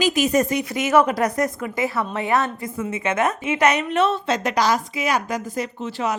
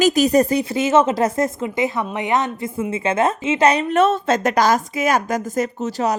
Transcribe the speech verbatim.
తీసేసి ఫ్రీగా ఒక డ్రెస్ వేసుకుంటే హమ్మయ్య అనిపిస్తుంది కదా. ఈ టైంలో పెద్ద టాస్కే, అంతంతసేపు కూర్చోవాలి.